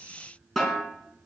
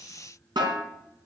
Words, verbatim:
(no speech)